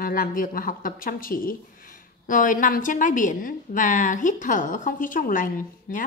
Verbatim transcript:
làm việc và học tập chăm chỉ. Rồi nằm trên bãi biển và hít thở không khí trong lành nhé.